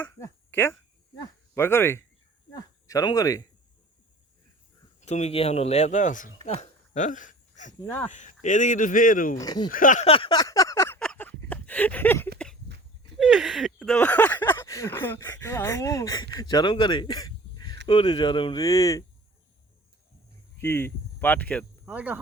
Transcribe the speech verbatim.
কে ভয় করে শরম করে তুমি কি এখনো লেদা আছো হ্যাঁ না এদিকে একটু ফেরু শরম করে ওরে শরম রে কি পাট ক্ষেত